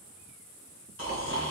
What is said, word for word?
(no speech)